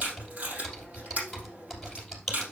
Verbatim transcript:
(no speech)